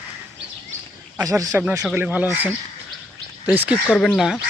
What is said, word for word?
আশা করছি আপনারা সকলে ভালো আছেন। তো স্কিপ করবেন না।